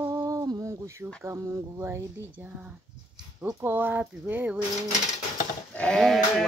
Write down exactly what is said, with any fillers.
Oh, Mungu shuka, Mungu wa Elijah, uko wapi wewe? Mungu